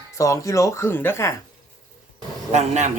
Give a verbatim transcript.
สองกิโลครึ่งเด้อค่ะตั้งน้ำ